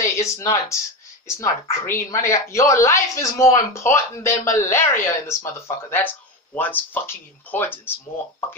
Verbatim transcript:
it's not, it's not green, my nigga. Your life is more important than malaria in this motherfucker. That's what's fucking important. It's more fucking